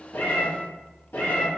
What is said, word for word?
(no speech)